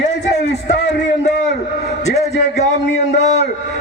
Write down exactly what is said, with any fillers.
જે જે વિસ્તારની અંદર જે જે ગામની અંદર